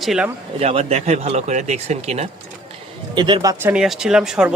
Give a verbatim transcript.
ছিলাম, এই যে আবার দেখাই ভালো করে দেখছেন কিনা, এদের বাচ্চা নিয়ে আসছিলাম সর্ব